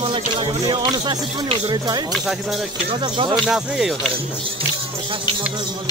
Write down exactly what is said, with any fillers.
मलाई के लाग्यो भने यो अनुशासित पनि हुँदो रहेछ है अनुशासित नाच्नै यही हो सर